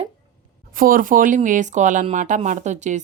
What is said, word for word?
Four folding వేసుకోవాలన్నమాట మడత వచ్చేసి.